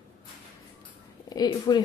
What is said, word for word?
Et vous les